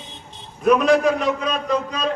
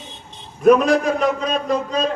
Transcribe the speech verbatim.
जमलं तर लवकरात लवकर